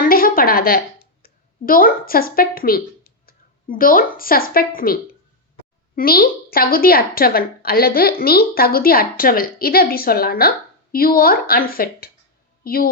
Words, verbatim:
சந்தேகப்படாத. Don't suspect me. Don't suspect me. நீ தகுதி அற்றவன் அல்லது நீ தகுதி அற்றவள். இது எப்படி சொல்லலாம்னா you are unfit. You